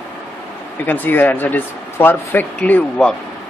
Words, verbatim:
You can see the answer is perfectly worked.